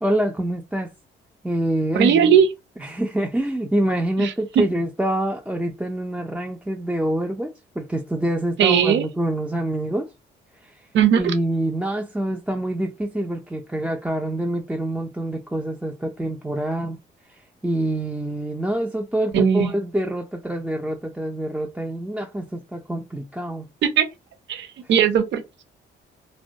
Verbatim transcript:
Hola, ¿cómo estás? Oli, Eh, oli. Imagínate que yo estaba ahorita en un arranque de Overwatch, porque estos días he estado jugando Sí. con unos amigos y Ujú. no, eso está muy difícil porque ca- acabaron de meter un montón de cosas a esta temporada y no, eso todo el tiempo Sí. es derrota tras derrota tras derrota y no, eso está complicado. Y eso, por- qué?